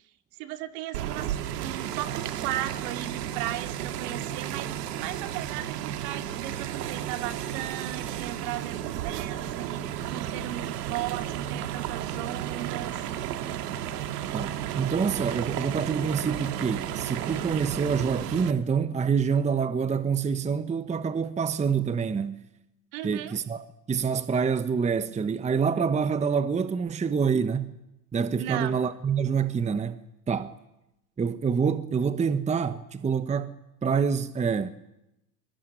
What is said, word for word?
Se você tem assim, um top quatro aí de praias para conhecer, mas mais a pegada de praia que dê para aproveitar bastante, entrar dentro delas, não ser muito forte, não ter tantas ondas. Tá. Então, assim, ó, eu vou partir do princípio que se tu conheceu a Joaquina, então a região da Lagoa da Conceição tu, tu acabou passando também, né? Que, que, Uhum. são, que são as praias do leste ali. Aí lá pra Barra da Lagoa tu não chegou aí, né? Deve ter ficado na Não. Lagoa da Joaquina, né? Tá. Eu, eu vou, eu vou tentar te colocar praias. É,